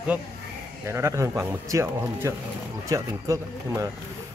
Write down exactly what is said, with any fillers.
cước. Đấy, nó đắt hơn khoảng một triệu hoặc một triệu, một triệu tiền cước ấy. Nhưng mà